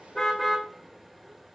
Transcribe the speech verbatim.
(no speech)